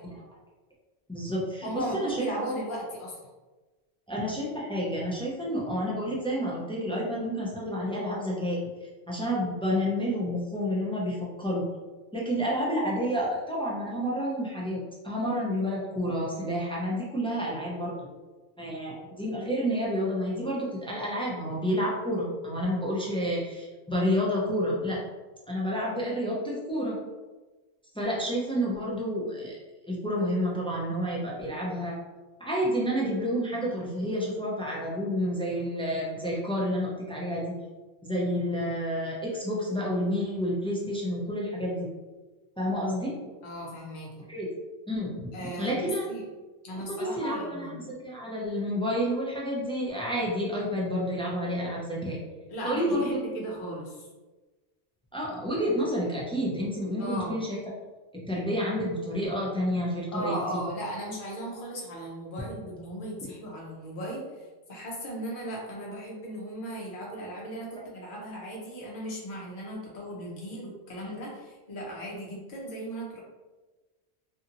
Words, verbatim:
بالضبط. بُصّي هُم أنا شايفة بيضيّعوها دلوقتي أصلًا. أنا شايفة حاجة، أنا شايفة إنه آه، أنا باقول لِك زي ما قُلت لِك الiPad ممكن أستخدم عليه ألعاب ذكاء، عشان أنا بانمّي لهم مخّهم إن هُم بيفكّروا، لكن الألعاب العادية طبعًا ما أنا هامرّنهم حاجات، هامرّن الولد كورة، سباحة، ما دي كلّها ألعاب برضه، ما هي دي م غير إن هي رياضة، ما هي دي برضه بتتقال ألعاب، ما هو بيلعب كورة، هو أنا ما باقولش برياضة كورة، لأ، أنا بالعب رياضتي في كورة. فلأ، شايفة إنه برضه آآ الكورة مهمة طبعًا إن هو يبقى بيلعبها، عادي إن أنا أجيب لهم حاجة ترفيهية يشوفوها فعجبوهم زي ال زي الكار اللي أنا قُلت لِك عليها دي، زي الXbox بقى والWii والPlayStation وكل الحاجات دي، فاهمة قصدي؟ آه فاهماكِ. عادي. إمم. آآ لكن بُصّي، أنا هُم بس بصراحة يلعبوا ألعاب يعني ذكاء على الموبايل والحاجات دي عادي، الiPad برضه يلعبوا عليه ألعاب ذكاء. لأ، أنا فقولي مش برضه باحب كده خالص. آه، وجهة نظرِك أكيد، أنتِ ممكن تكوني آه. شايفة التربية عندِك بطريقة تانية غير طريقتي. آه، آه، لأ أنا مش عايزاهم خالص على الموبايل وإن هُم يتسحلوا على الموبايل، فحاسة إن أنا لأ، أنا باحب إن هُم يلعبوا الألعاب اللي أنا كنت بالعبها عادي، أنا مش مع إن أنا تطوّر الجيل والكلام ده، لأ عادي جدًا زي ما أنا اتر